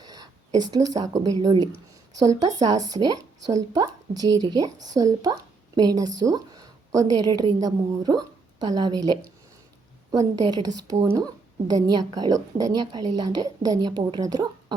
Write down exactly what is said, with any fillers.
ಎಸ್ಲು ಸಾಕು ಬೆಳ್ಳುಳ್ಳಿ, ಸ್ವಲ್ಪ ಸಾಸಿವೆ, ಸ್ವಲ್ಪ ಜೀರಿಗೆ, ಸ್ವಲ್ಪ ಮೆಣಸು, ಒಂದೆರಡರಿಂದ ಮೂರು ಪಲಾವ್ ಎಲೆ, ಒಂದೆರಡು ಸ್ಪೂನು ಧನಿಯಾ ಕಾಳು, ಧನಿಯಾ ಕಾಳಿಲ್ಲ ಅಂದರೆ ಧನಿಯಾ ಪೌಡ್ರಾದರೂ